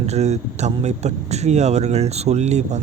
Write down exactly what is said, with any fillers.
என்று தம்மை பற்றி அவர்கள் சொல்லி வந்த